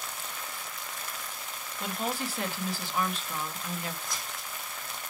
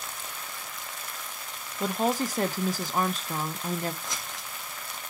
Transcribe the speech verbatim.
But Halsey said to Missus Armstrong, I never...